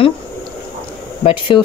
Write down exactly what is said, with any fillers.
but feel